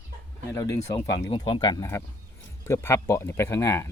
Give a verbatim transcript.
ให้เราดึงสองฝั่งนี้พร้อมๆกันนะครับเพื่อพับเบาะเนี่ยไปข้างหน้า